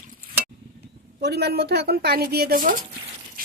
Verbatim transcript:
পরিমাণ মতো এখন পানি দিয়ে দেব।